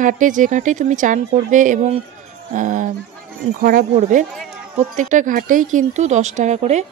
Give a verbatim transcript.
ঘাটে যে ঘাটেই তুমি চান করবে এবং ঘোড়া ভরবে প্রত্যেকটা ঘাটেই কিন্তু দশ টাকা করে